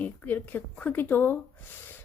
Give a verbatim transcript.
이렇게 크기도